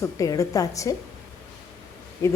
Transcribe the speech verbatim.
சுட்டு எடுத்தாச்சு. இது